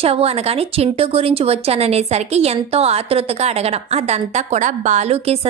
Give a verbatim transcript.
వచ్చావు అనగానే చింటూ గురించి వచ్చాననేసరికి ఎంతో ఆతృతగా అడగడం, అదంతా కూడా బాలుకి